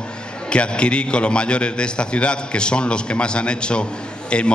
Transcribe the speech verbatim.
que adquirí con los mayores de esta ciudad, que son los que más han hecho el